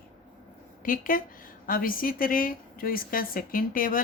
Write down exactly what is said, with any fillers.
ठीक है। अब इसी तरह जो इसका सेकंड टेबल